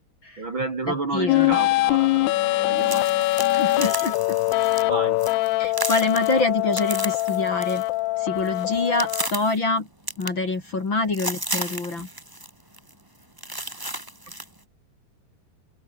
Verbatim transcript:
La prende proprio non in Vai. Quale materia ti piacerebbe studiare? Psicologia, storia, materia informatica o letteratura?